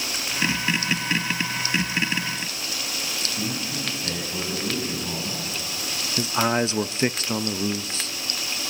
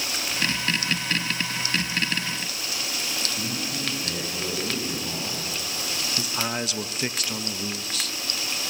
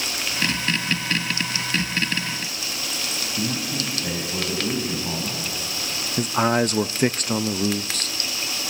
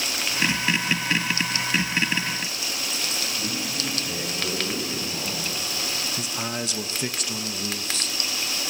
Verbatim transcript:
His eyes were fixed on the roofs.